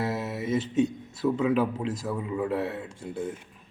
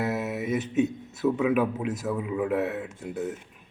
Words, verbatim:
SP superintendent of police அவர்களோட எடுத்துட்டது.